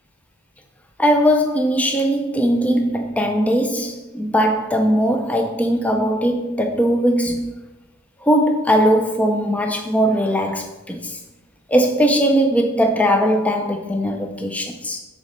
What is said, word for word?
I was initially thinking a ten days, but the more I think about it, the two weeks would allow for much more relaxed peace, especially with the travel time between our locations.